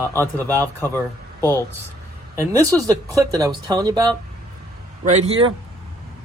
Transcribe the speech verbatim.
uh, onto the valve cover bolts. And this was the clip that I was telling you about right here.